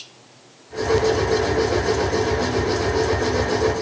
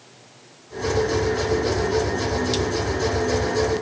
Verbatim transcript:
(no speech)